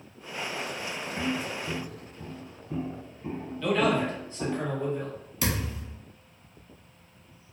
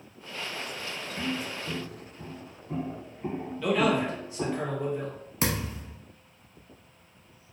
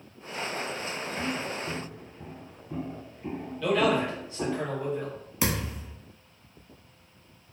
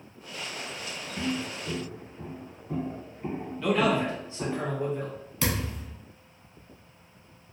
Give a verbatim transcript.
No doubt of it, said Colonel Woodville.